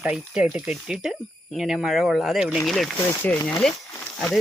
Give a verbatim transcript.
ടൈറ്റായിട്ട് കെട്ടിയിട്ട് ഇങ്ങനെ മഴ കൊള്ളാതെ എവിടെയെങ്കിലും എടുത്ത് വെച്ച് കഴിഞ്ഞാൽ അത്